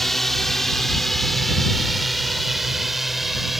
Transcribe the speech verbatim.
(no speech)